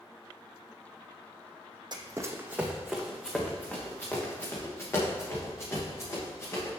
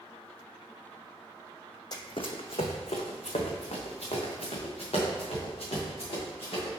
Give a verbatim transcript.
(no speech)